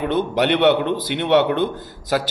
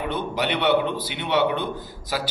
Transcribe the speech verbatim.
బలివాకుడు, సినివాకుడు, సత్య